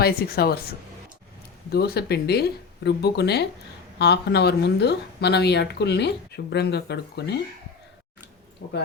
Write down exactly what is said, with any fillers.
Five six hours. Dosa పిండి రుబ్బుకునే half an hour ముందు మనం ఈ అటుకుల్ని శుభ్రంగా కడుక్కొని ఒక